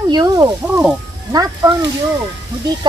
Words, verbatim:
you. Oh. Not on you. Hindi ka